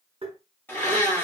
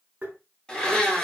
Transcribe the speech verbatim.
(no speech)